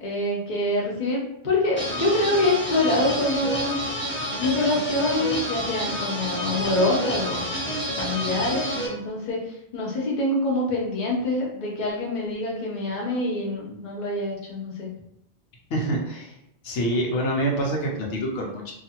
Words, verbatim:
eh, que recibir, porque yo creo que he explorado como mis relaciones, ya sean como amorosas o familiares, entonces no sé si tengo como pendiente de que alguien me diga que me ame y no, no lo haya hecho, no sé. Sí, bueno, a mí me pasa que platico con muchas